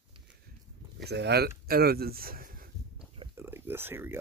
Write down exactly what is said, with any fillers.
Like I said, I, I don't just like this. Here we go.